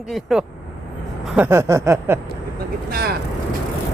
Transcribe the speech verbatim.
kilo. Gitna-gitna.